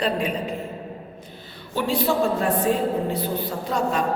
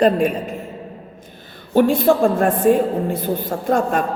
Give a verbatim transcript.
करने लगे। उन्नीस सौ पंद्रह से उन्नीस सौ सत्रह तक